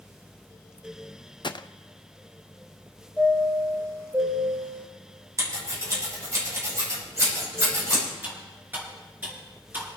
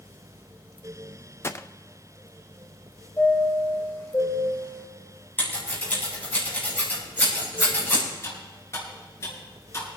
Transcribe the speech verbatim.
(no speech)